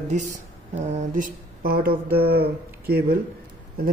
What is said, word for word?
this uh, this part of the cable,